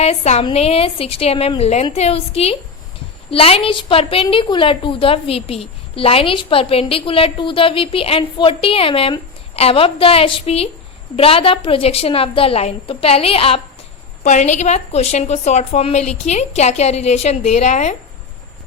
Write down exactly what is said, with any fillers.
है, सामने है, सिक्सटी एम एम लेंथ है उसकी। Line is perpendicular to the VP, line is perpendicular to the VP and forty M M above the HP. Draw the projection of the line. तो पहले आप पढ़ने के बाद क्वेश्चन को शॉर्ट फॉर्म में लिखिए क्या क्या रिलेशन दे रहा है।